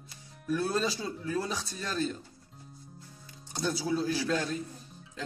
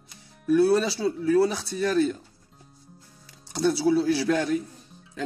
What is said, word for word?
الليونه شنو الليونه اختياريه، تقدر تقول له اجباري،